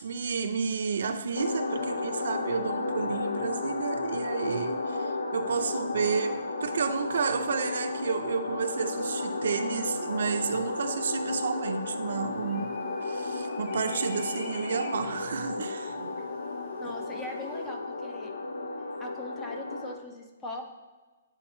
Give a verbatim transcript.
Me, me avisa, porque quem sabe eu dou um pulinho em Brasília e aí eu posso ver. Porque eu nunca, eu falei, né, que eu, eu comecei a assistir tênis, mas eu nunca assisti pessoalmente uma, uma partida assim, eu ia amar. Nossa, e é bem legal, porque ao contrário dos outros esportes,